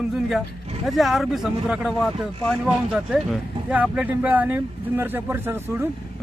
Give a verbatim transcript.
समजून घ्या, जे अरबी समुद्राकडे वाहत पाणी वाहून जाते ते आपल्या टिंब्या आणि जुन्नरच्या परिसरात सोडून